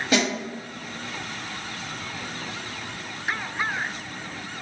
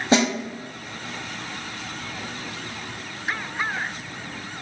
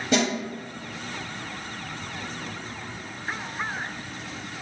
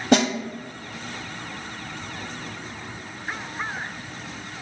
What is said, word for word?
(no speech)